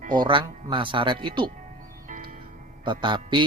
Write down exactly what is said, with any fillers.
orang Nazaret itu. Tetapi